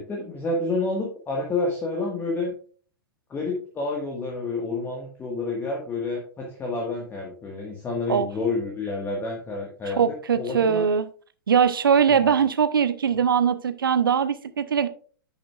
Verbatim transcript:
Mesela biz onu alıp arkadaşlarla böyle garip dağ yollarına, böyle ormanlık yollara girer, böyle patikalardan kayardık böyle. İnsanların Of. zor yürüdüğü yerlerden kara- Çok kayardık. O kötü. bakımdan Ya şöyle, ben çok irkildim anlatırken. Dağ bisikletiyle